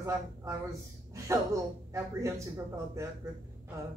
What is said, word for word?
I, I was a little apprehensive about that, but uh,